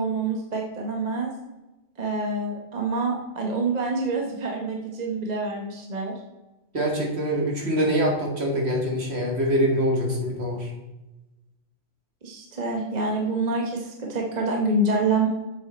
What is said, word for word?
olmamız beklenemez. Eee, ama, hani, onu bence biraz vermek için bile vermişler. Gerçekten öyle. üç günde neyi atlatacaksın da geleceksin işe yani ve verimli olacaksın bir de o var. İşte, yani, bunlar kesinlikle tekrardan güncellen